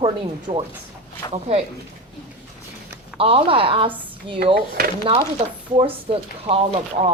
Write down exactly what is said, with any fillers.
opening joints. Okay. All I ask you, not the first column of